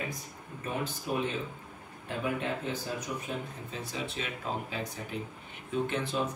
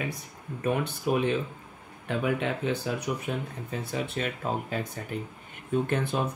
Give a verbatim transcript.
Friends, don't scroll here. Double tap your search option and when search here talkback setting. You can solve